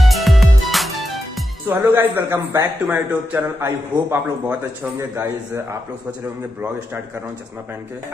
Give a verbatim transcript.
So hello guys, welcome back to my YouTube channel. I hope आप लोग बहुत अच्छे होंगे। गाइज आप लोग सोच रहे होंगे ब्लॉग स्टार्ट कर रहा हूँ चश्मा पहन के।